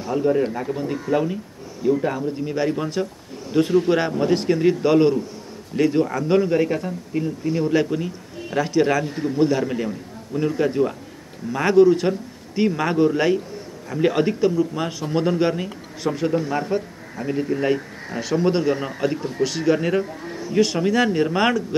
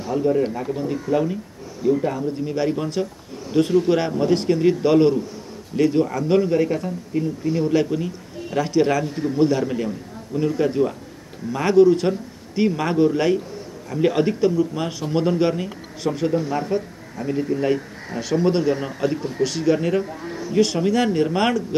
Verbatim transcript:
हल गरेर नाकाबन्दी खुलाउने एउटा हाम्रो जिम्मेवारी बन्छ। दोस्रो कुरा मधेस केन्द्रित दलहरूले जो आन्दोलन गरेका छन् तिन तिनीहरूलाई पनि राष्ट्रिय राजनीतिको मूलधारमा ल्याउने, उनीहरूका जो मागहरू छन् ती मागहरूलाई हामीले अधिकतम रूपमा सम्बोधन गर्ने, संशोधन मार्फत हामीले तिनलाई सम्बोधन गर्न अधिकतम कोसिस गर्ने र यो संविधान निर्माण